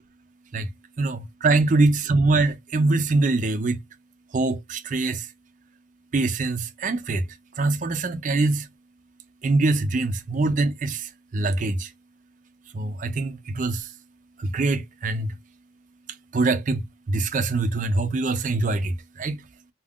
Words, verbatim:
Like, you know, trying to reach somewhere every single day with hope, stress, patience, and faith. Transportation carries India's dreams more than its luggage. So I think it was a great and productive discussion with you and hope you also enjoyed it, right?